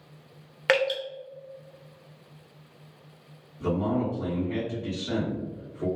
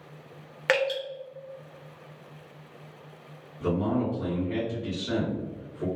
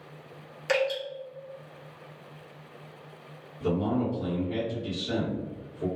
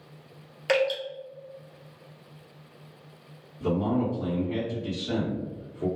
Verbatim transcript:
The monoplane had to descend for